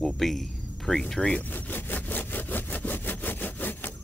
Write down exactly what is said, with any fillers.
will be pre-trip.